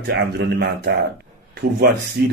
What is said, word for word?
environnementale pour voir si